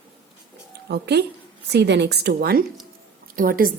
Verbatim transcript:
Okay, see the next one. What is